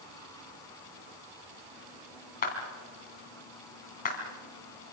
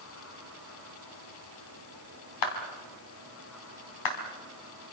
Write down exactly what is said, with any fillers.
(no speech)